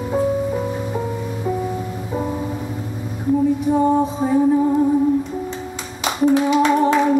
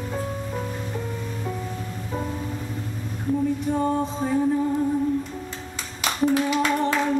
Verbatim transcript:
כמו מתוך הענן ומעל